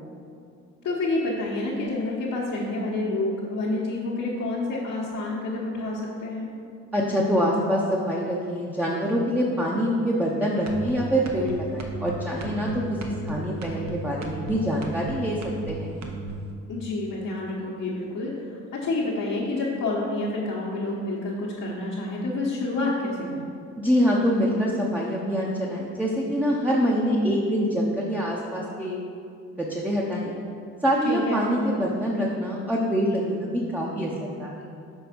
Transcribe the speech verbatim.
तो फिर ये बताइए ना कि जंगल के पास रहने वाले लोग वन्य जीवों के लिए कौन से आसान कदम उठा सकते हैं? अच्छा, तो आसपास सफाई रखें, जानवरों के लिए पानी के बर्तन रखें या फिर पेड़ लगाएं और चाहे ना तो किसी स्थानीय पहल के बारे में भी जानकारी ले सकते हैं। जी, मैं ध्यान रखूँगी बिल्कुल। अच्छा ये बताइए कि जब कॉलोनी या फिर गाँव के लोग मिलकर कुछ करना चाहें तो फिर शुरुआत कैसे करें? जी हाँ, तो मिलकर सफाई अभियान चलाएं, जैसे कि ना हर महीने एक दिन जंगल या आसपास के कचरे हटाएं। साथ ही ना ठीक है। पानी के बर्तन रखना और पेड़ लगाना भी काफी असरदार है।